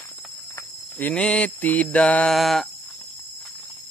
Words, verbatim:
Ini tidak